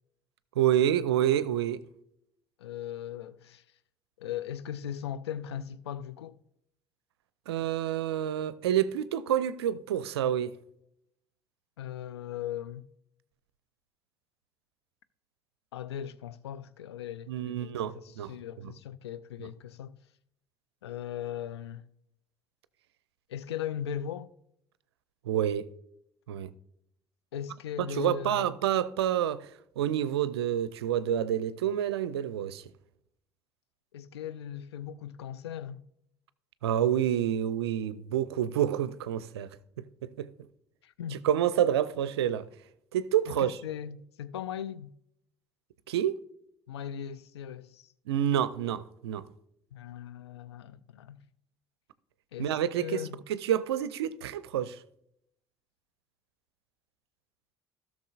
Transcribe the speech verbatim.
Oui, oui, oui. Euh, euh, est-ce que c'est son thème principal du coup? Euh, elle est plutôt connue pour, pour ça, oui. Euh, Adèle, je pense pas, parce qu'Adèle, elle est plus. Non, C'est non, sûr, c'est non. sûr qu'elle est plus Non. vieille que ça. Euh, Est-ce qu'elle a une belle voix? Oui, oui. Est-ce Toi, qu'elle tu vois, est. pas, pas, pas au niveau de, tu vois, de Adèle et tout, mais elle a une belle voix aussi. Est-ce qu'elle fait beaucoup de concerts? Ah oui, oui, beaucoup, beaucoup de concerts. Tu commences à te rapprocher là. T'es tout Est-ce que proche. c'est c'est pas Miley? Qui? Miley Cyrus. Non, non, non. Euh, Mais Est-ce avec les questions que. que tu as posées, tu es très proche.